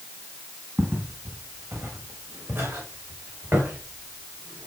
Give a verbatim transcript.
(no speech)